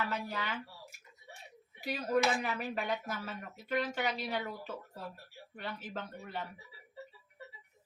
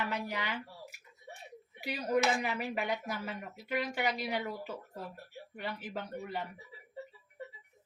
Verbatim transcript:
Naman niya. Ito yung ulam namin, balat ng manok. Ito lang talaga yung naluto ko. Walang ibang ulam.